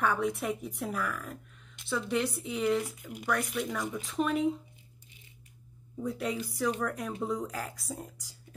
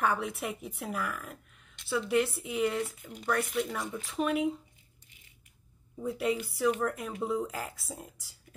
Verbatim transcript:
probably take you to nine. So this is bracelet number twenty with a silver and blue accent.